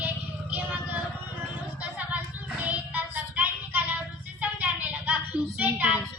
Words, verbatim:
कि मगर उसका सवाल सुन के तब तक टाइम निकाला और उसे समझाने लगा। बेटा